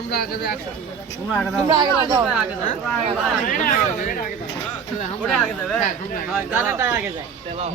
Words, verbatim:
আমরা আগে দাও তোমরা আগে দাও তোমরা আগে দাও আগে দাও ওরে আগে দাও গানেরটা আগে যায়